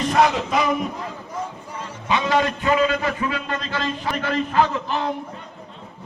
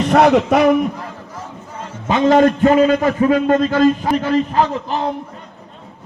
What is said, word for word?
স্বাগতম বাংলার জননেতা শুভেন্দু অধিকারী স্বাগতম।